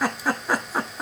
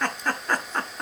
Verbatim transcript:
(no speech)